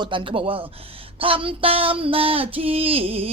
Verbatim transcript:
ตันก็บอกว่าทำตามหน้าที่